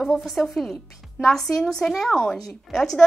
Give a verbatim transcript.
eu vou ser o Felipe. Nasci não sei nem aonde. Eu te dou